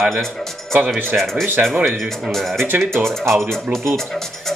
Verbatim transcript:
Cosa vi serve? Vi serve un ricevitore audio Bluetooth.